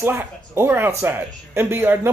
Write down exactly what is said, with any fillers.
fly or outside and be our number